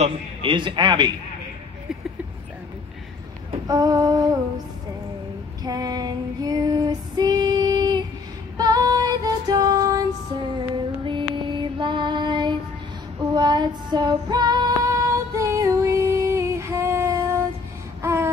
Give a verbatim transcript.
is Abby. Oh, say, can you see by the dawn's early light what so proudly we